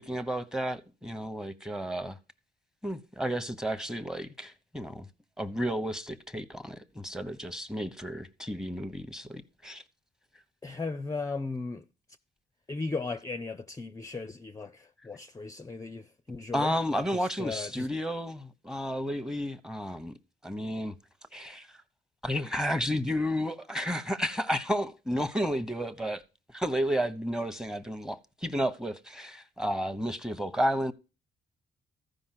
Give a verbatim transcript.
thinking about that, you know, like uh hmm, I guess it's actually like, you know, a realistic take on it instead of just made for T V movies. Like, Have um have you got like any other T V shows that you've like watched recently that you've enjoyed? um, I've Like been just watching The uh just Studio uh lately. Um, I mean, I actually do. I don't normally do it, but lately I've been noticing I've been wa- keeping up with uh, Mystery of Oak Island.